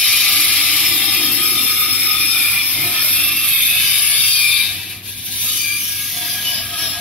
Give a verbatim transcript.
(no speech)